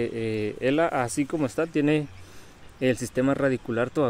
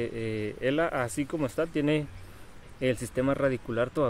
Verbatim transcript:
Eh, él así como está tiene el sistema radicular todavía